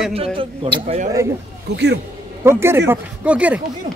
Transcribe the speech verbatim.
Corre para allá. ¿Qué quiero? ¿Qué quiere, papá? ¿Qué quiere?